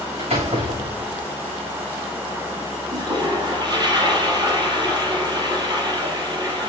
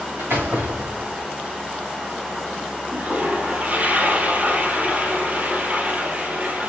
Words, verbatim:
(no speech)